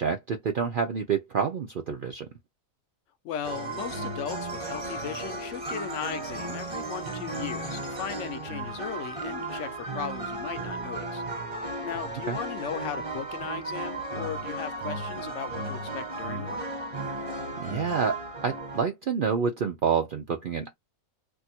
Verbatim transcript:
checked if they don't have any big problems with their vision? Well, most adults with healthy vision should get an eye exam every one to two years to find any changes early and check for problems you might not notice. Now, do you Okay. want to know how to book an eye exam, or do you have questions about what to expect during one? Yeah, I'd like to know what's involved in booking an